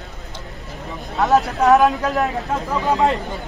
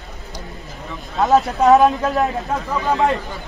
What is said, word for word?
काला छत्ता हरा निकल जाएगा। चल प्रोग्राम भाई।